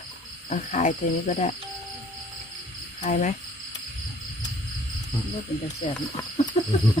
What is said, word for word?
อ่ะขายตัวนี้ก็ได้ขายไหมไม่เป็นแต่แสบ